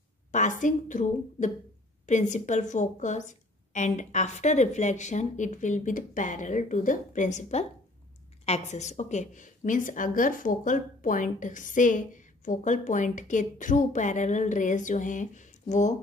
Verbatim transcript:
passing through the principal focus, and after reflection it will be the parallel to the principal axis. Okay, means अगर focal point से focal point के through parallel rays जो हैं वो